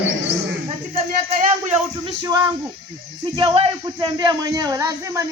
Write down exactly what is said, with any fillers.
Katika miaka yangu ya utumishi wangu sijawahi kutembea mwenyewe, lazima